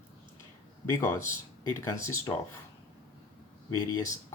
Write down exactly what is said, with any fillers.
because it consists of various